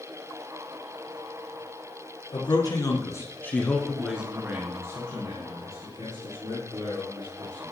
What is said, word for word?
Approaching Uncas, she held the blazing rein in such a manner as to cast his red glare on his person.